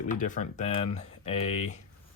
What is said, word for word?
Completely different than a